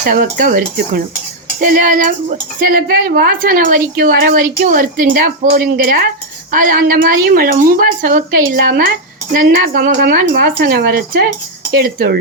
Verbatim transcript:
செவக்க வறுத்துக்கணும். சில சில பேர் வாசனை வரைக்கும் வர வரைக்கும் வறுத்துண்டா போடுங்கிற அது அந்த மாதிரியும் ரொம்ப செவக்க இல்லாமல் நல்லா கமகமான் வாசனை வரைச்சி எடுத்துள்ளோம்.